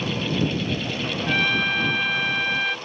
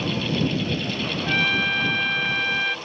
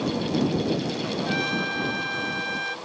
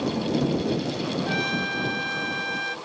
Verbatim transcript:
(no speech)